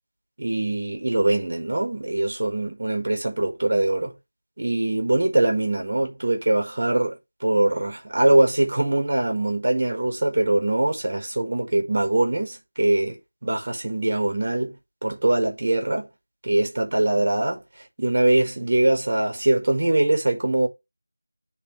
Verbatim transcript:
y, y lo venden, ¿no? Ellos son una empresa productora de oro. Y bonita la mina, ¿no? Tuve que bajar por algo así como una montaña rusa, pero no, o sea, son como que vagones que bajas en diagonal por toda la tierra que está taladrada. Y una vez llegas a ciertos niveles, hay como